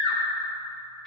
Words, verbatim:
(no speech)